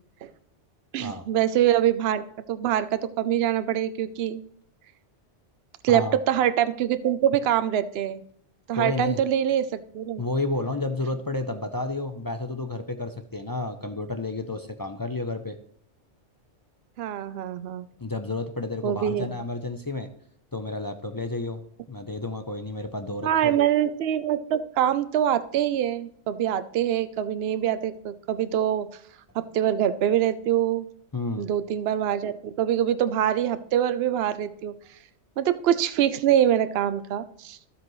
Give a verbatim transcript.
हाँ। वैसे भी अभी बाहर का तो बाहर का तो कम ही जाना पड़ेगा, क्योंकि लैपटॉप हाँ तो हर टाइम, क्योंकि तुमको भी काम रहते हैं तो हर कोई टाइम नहीं, तो ले ले सकते हो ना। वो ही बोल रहा हूँ, जब जरूरत पड़े तब बता दियो। वैसे तो तू घर पे कर सकती है ना, कंप्यूटर लेके तो उससे काम कर लियो घर पे। हाँ हाँ हाँ। जब जरूरत पड़े तेरे को वो भी बाहर है। जाना है इमरजेंसी में, तो मेरा लैपटॉप ले जाइयो, मैं दे दूंगा, कोई नहीं, मेरे पास दो हाँ, रखे हैं। इमरजेंसी मतलब काम तो आते ही है। कभी आते हैं कभी नहीं भी आते, क- कभी तो हफ्ते भर घर पे भी रहती हूँ, हम्म। दो तीन बार बाहर जाती हूँ, कभी कभी तो बाहर ही हफ्ते भर भी बाहर रहती हूँ। मतलब कुछ फिक्स नहीं है मेरे काम का।